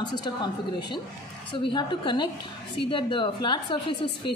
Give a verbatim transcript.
transistor configuration. So we have to connect, see that the flat surface is facing